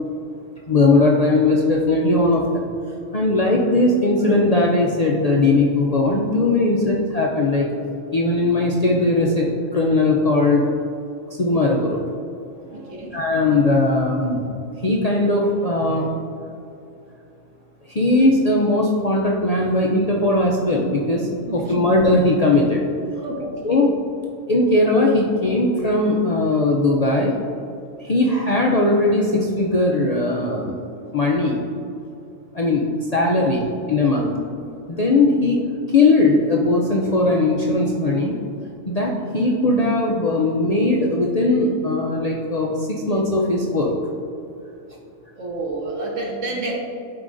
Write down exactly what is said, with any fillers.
Bermuda Triangle is definitely one of them. And like this incident that I said, the D B Cooper one, too many incidents happened. Like even in my state, there is a criminal called Sukumara Kurup, Okay. and um, he kind of uh, he is the most wanted man by Interpol as well because of the murder he committed. Okay. So in Kerala, he came from uh, Dubai. He had already six figure uh, money, I mean salary in a month. Then he killed a person for an insurance money that he could have uh, made within uh, like uh, six months of his work. Oh, uh, that, that, that